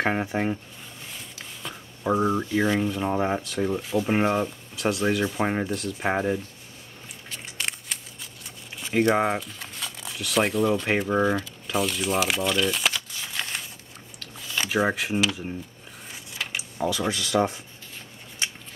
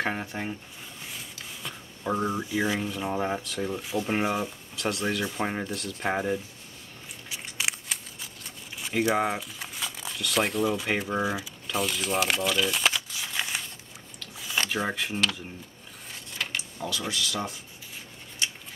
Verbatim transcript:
kind of thing. Order earrings and all that. So you open it up. It says laser pointer. This is padded. You got just like a little paper. Tells you a lot about it. Directions and all sorts of stuff.